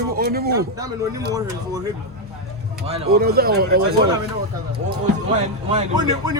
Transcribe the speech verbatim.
Onimu. Dame no onimu o he for he. Why no? O no say o e wo. Why why?